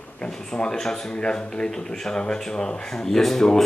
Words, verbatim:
Pentru suma de șase miliarde de lei totuși ar avea ceva... Este o